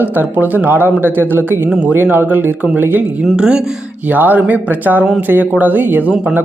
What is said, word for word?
தற்பொழுது நாடாளுமன்ற தேர்தலுக்கு இன்னும் ஒரே நாள்கள் இருக்கும் நிலையில் இன்று யாருமே பிரச்சாரமும் செய்யக்கூடாது, எதுவும் பண்ண